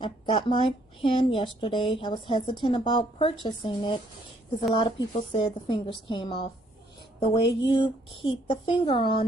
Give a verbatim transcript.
I got my pen yesterday. I was hesitant about purchasing it because a lot of people said the fingers came off. The way you keep the finger on